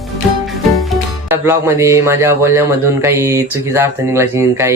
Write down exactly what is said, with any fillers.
blog मध्ये माझ्या बोलण्यामधून काही चुकीचा अर्थ निघाला काही